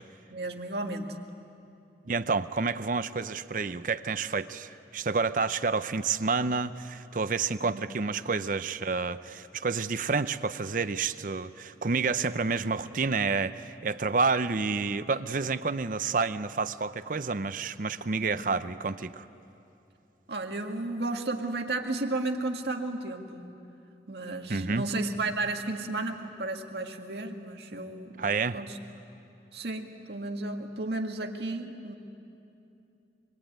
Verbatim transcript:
mesmo, igualmente. E então, como é que vão as coisas por aí? O que é que tens feito? Isto agora está a chegar ao fim de semana, estou a ver se encontro aqui umas coisas, uh, umas coisas diferentes para fazer. Isto comigo é sempre a mesma rotina, é, é trabalho e bom, de vez em quando ainda saio, ainda faço qualquer coisa, mas, mas comigo é raro e contigo. Olha, eu gosto de aproveitar principalmente quando está bom tempo, mas não sei se vai dar este fim de semana, porque parece que vai chover, mas eu... Ah é? Sim, pelo menos, eu, pelo menos aqui